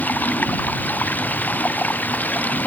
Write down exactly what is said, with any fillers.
(no speech)